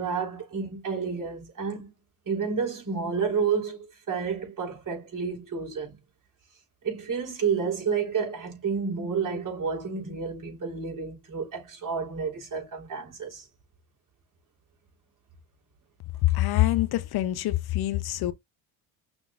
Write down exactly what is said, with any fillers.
wrapped in elegance, and even the smaller roles felt perfectly chosen. It feels less like a acting, more like a watching real people living through extraordinary circumstances. And the friendship feels so